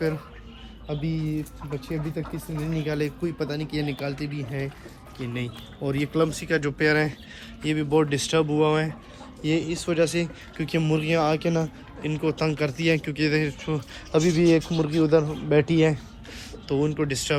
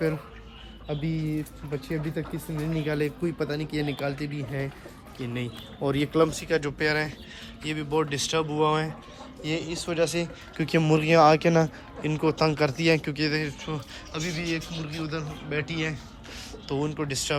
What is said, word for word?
फिर अभी बच्चे अभी तक किसी ने निकाले, कोई पता नहीं कि ये निकालते भी हैं कि नहीं। और ये क्लम्सी का जो पेयर है ये भी बहुत डिस्टर्ब हुआ हुआ है, ये इस वजह से क्योंकि मुर्गियाँ आके ना इनको तंग करती हैं, क्योंकि अभी भी एक मुर्गी उधर बैठी है तो उनको डिस्टर्ब